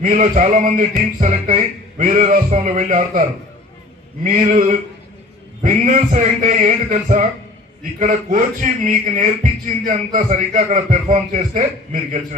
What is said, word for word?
మీలో చాలా మంది టీమ్ సెలెక్ట్ అయ్యి వేరే రాష్ట్రంలో వెళ్ళి ఆడతారు. మీరు విన్నర్స్ అంటే ఏంటి తెలుసా? ఇక్కడ కోచ్ మీకు నేర్పించింది అంతా సరిగ్గా అక్కడ పెర్ఫార్మ్ చేస్తే మీరు గెలిచిన